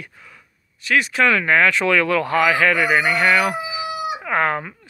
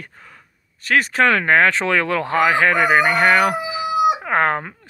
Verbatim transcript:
she's kind of naturally a little high-headed anyhow. Um,